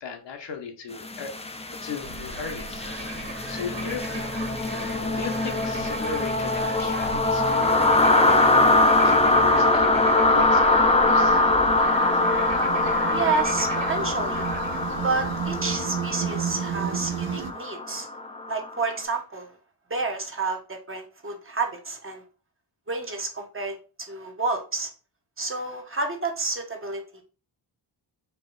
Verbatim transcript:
expand naturally to er, to the Earth. So do you, do you think securing connected strategies could actually reverse the inequalities on Mars? Yes, potentially, but each species has unique needs. Like, for example, bears have different food habits and ranges compared to wolves. So, habitat suitability